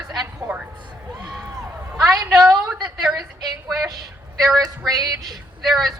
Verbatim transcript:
and courts. I know that there is anguish, there is rage, there is